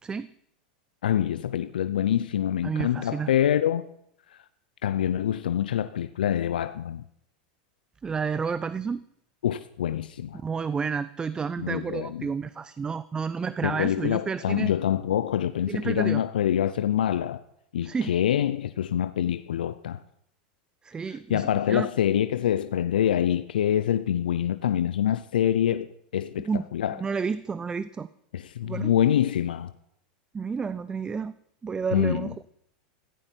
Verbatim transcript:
Sí, Ay, esta película es buenísima, me a mí me encanta, fascina. pero también me gustó mucho la película de The Batman. La de Robert Pattinson, Uf, buenísima, muy buena, estoy totalmente de muy acuerdo buena. contigo, me fascinó. No, no me Qué esperaba eso. Yo fui película al tan, yo cine tampoco, yo sin pensé que era una, expectativa. pues, iba a ser mala. ¿Y Sí, qué? Eso es una peliculota. sí, Y y aparte la yo serie que se desprende de ahí, que es El Pingüino, también es una serie no, no la he espectacular. visto, no la he visto. Es Bueno, buenísima. mira, no tenía idea. Voy a darle un Mm. ojo.